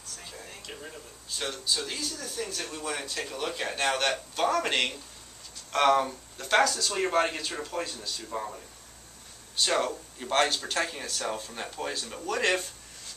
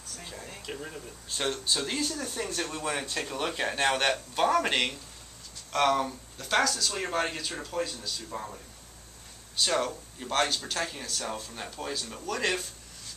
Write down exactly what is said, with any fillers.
Same okay. thing. Get rid of it. So, so these are the things that we want to take a look at. Now, that vomiting, um, the fastest way your body gets rid of poison is through vomiting. So, your body's protecting itself from that poison. But what if